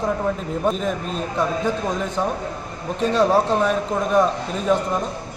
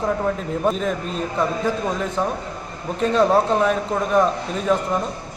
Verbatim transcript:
మీ యొక్క విజ్ఞప్తికి వదిలేసాము. ముఖ్యంగా లోకల్ నాయకుడిగా తెలియజేస్తున్నాను.